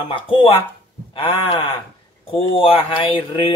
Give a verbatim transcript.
มาคั่วอ่าคั่วให้เรือ